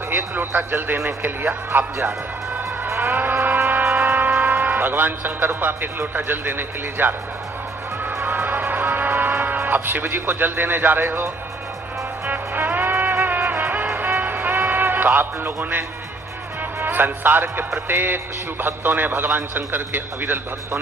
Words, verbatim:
एक लोटा जल देने के लिए आप जा रहे हैं, भगवान शंकर को आप एक लोटा जल देने के लिए जा रहे हो। आप शिव जी को जल देने जा रहे हो तो आप लोगों ने, संसार के प्रत्येक शिव भक्तों ने, भगवान शंकर के अविरल भक्तों ने